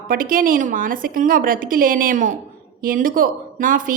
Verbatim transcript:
అప్పటికే నేను మానసికంగా బ్రతికి లేనేమో. ఎందుకో నా ఫీ